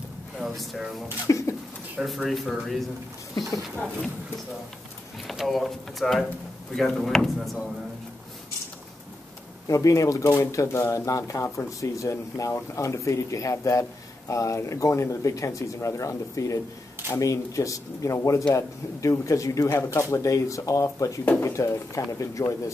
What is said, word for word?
That was terrible. They're free for a reason. So, oh well, it's all right. We got the wins, that's all that matters. You know, being able to go into the non-conference season now undefeated, you have that. Uh, going into the Big Ten season, rather, undefeated. I mean, just, you know, what does that do? Because you do have a couple of days off, but you do get to kind of enjoy this